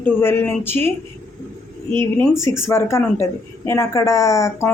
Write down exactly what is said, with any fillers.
Twelve నుంచి evening six వరకు అని ఉంటుంది. నేను అక్కడ